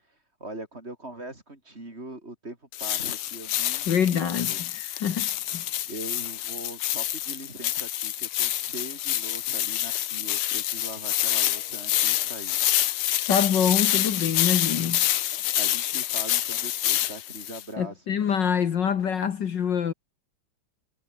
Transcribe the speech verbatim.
Olha, quando eu converso contigo, o tempo passa que eu nem Verdade. Eu vou só pedir licença aqui, que eu tô cheio de louça ali na pia. Eu preciso lavar aquela louça antes de sair. Tá bom, tudo bem, imagina. A gente se fala então depois, tá, Cris? Abraço. Até mais, um abraço, João.